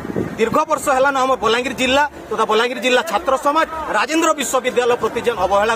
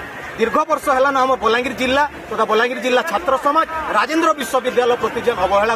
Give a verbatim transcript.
दीर्घ वर्ष है आम बलांगीर जिला तथा बलांगीर जिला छात्र समाज राजेन्द्र विश्वविद्यालय प्रति जेन अवहेला